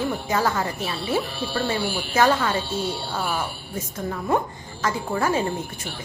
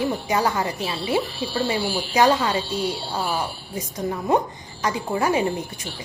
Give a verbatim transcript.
ముత్యాల హారతి అండి. ఇప్పుడు మేము ముత్యాల హారతి ఇస్తున్నాము, అది కూడా నేను మీకు చూపి